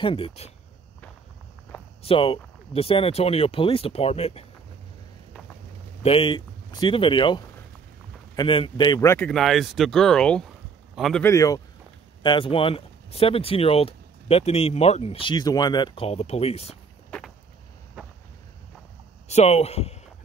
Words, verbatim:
intended. So the San Antonio Police Department, they see the video, and then they recognize the girl on the video as one seventeen-year-old Bethany Martin. She's the one that called the police. So